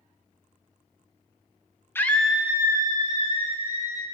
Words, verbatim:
(no speech)